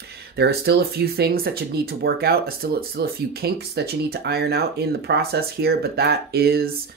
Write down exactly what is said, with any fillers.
There are still a few things that you need to work out, still, still a few kinks that you need to iron out in the process here, but that is